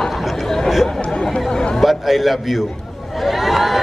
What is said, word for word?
But I love you.